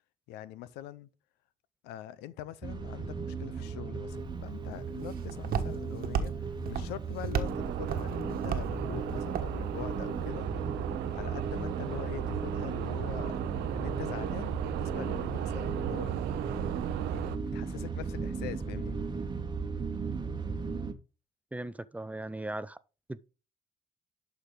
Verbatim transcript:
يعني مثلًا آآ أنت مثلًا عندك مشكلة في الشغل مثلًا، فأنت اللي هو بتسمع مثلًا الأغنية مش شرط بقى اللي هو أنت تاخدها إن أنت مثلًا بُعد أو كده، على قد ما أنت اللي هو إيه، تاخدها اللي هو إن أنت زعلان تسمع الأغنية مثلًا بتحسسك نفس الإحساس، فاهمني؟ فهمتك آه، يعني على ح